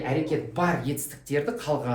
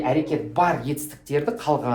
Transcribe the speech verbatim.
әрекет бар етістіктерді қалған